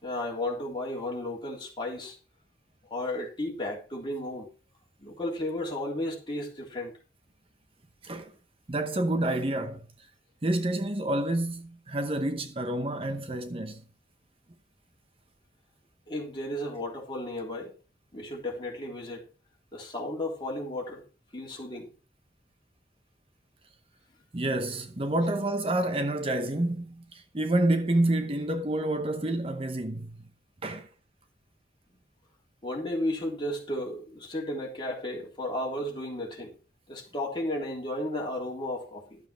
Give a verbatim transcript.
Yeah, I want to buy one local spice or a tea pack to bring home. Local flavors always taste different. That's a good idea. Hill station is always has a rich aroma and freshness. If there is a waterfall nearby, we should definitely visit. The sound of falling water feels soothing. Yes, the waterfalls are energizing. Even dipping feet in the cold water feel amazing. One day we should just uh, sit in a cafe for hours doing nothing, just talking and enjoying the aroma of coffee.